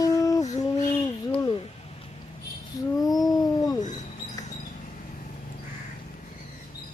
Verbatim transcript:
zooming, zooming, zooming.